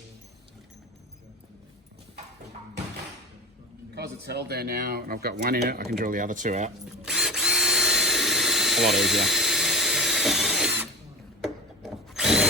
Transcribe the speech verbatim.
Because it's held there now and I've got one in it, I can drill the other two out. A lot easier.